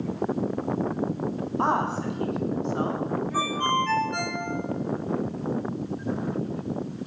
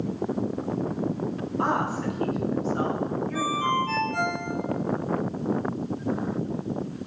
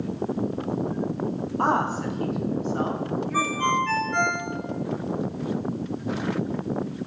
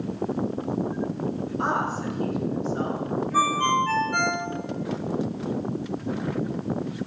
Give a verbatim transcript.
Ah, said he to himself, here now.